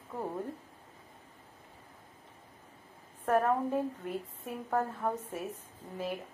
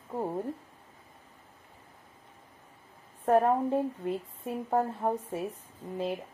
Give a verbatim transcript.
school surrounded with simple houses made